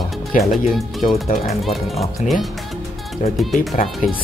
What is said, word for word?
ok là dương cho tàu ăn vào từng ọc này rồi tiếp practice